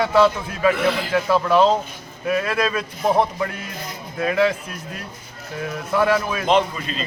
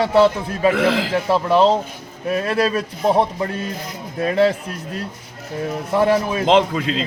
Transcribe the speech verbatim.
ਤਾਂ ਤੁਸੀਂ ਬੈਠੇ ਪੰਚਾਇਤਾਂ ਬਣਾਓ ਤੇ ਇਹਦੇ ਵਿੱਚ ਬਹੁਤ ਬੜੀ ਦੇਣ ਹੈ ਇਸ ਚੀਜ਼ ਦੀ ਤੇ ਸਾਰਿਆਂ ਨੂੰ ਇਹ ਬਹੁਤ ਖੁਸ਼ੀ ਦੀ